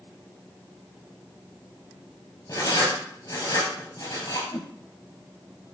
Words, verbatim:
(no speech)